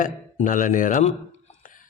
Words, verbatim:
நல்ல நேரம்.